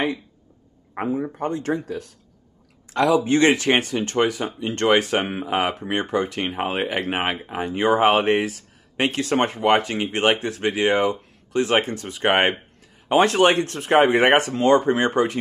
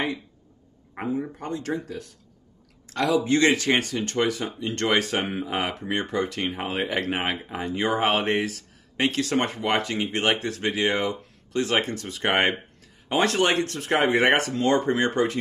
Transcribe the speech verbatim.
I, I'm going to probably drink this. I hope you get a chance to enjoy some, enjoy some uh, Premier Protein Holiday Eggnog on your holidays. Thank you so much for watching. If you like this video, please like and subscribe. I want you to like and subscribe because I got some more Premier Protein